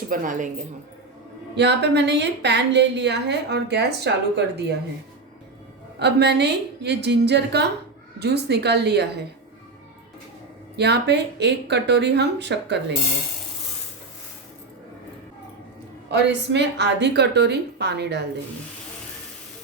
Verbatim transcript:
बना लेंगे हम। यहाँ पे मैंने ये पैन ले लिया है और गैस चालू कर दिया है। अब मैंने ये जिंजर का जूस निकाल लिया है। यहाँ पे एक कटोरी हम शक्कर लेंगे और इसमें आधी कटोरी पानी डाल देंगे।